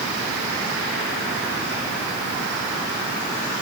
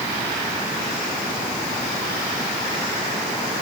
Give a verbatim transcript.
(no speech)